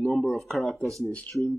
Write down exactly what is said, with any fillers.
number of characters in a string